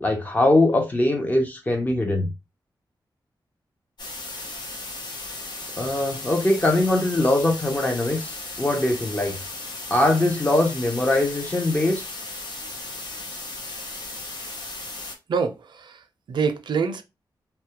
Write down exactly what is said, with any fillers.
like how a flame is can be hidden. Uh, okay, coming on to the laws of thermodynamics, what do you think? Like, are these laws memorization based? No, they explains